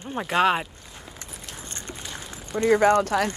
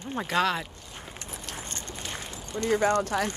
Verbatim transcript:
Oh my god. What are your Valentine's